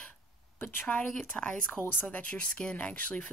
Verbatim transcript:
but try to get to ice cold so that your skin actually feels